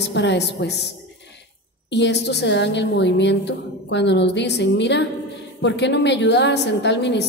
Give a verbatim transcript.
para después. Y esto se da en el movimiento cuando nos dicen, mira, ¿por qué no me ayudas en tal ministerio?